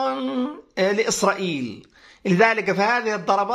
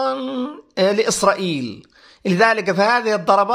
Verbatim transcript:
لإسرائيل. لذلك فهذه الضربات